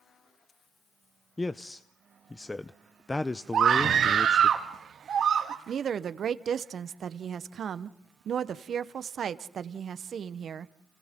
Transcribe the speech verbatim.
Yes, he said, that is the way in which the... Neither the great distance that he has come, nor the fearful sights that he has seen here,